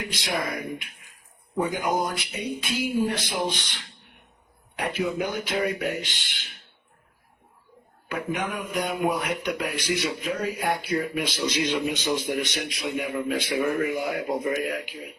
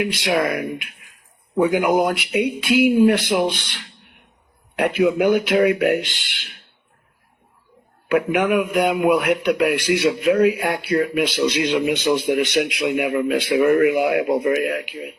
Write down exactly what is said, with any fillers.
concerned, we're going to launch eighteen missiles at your military base, but none of them will hit the base. These are very accurate missiles. These are missiles that essentially never miss. They're very reliable, very accurate.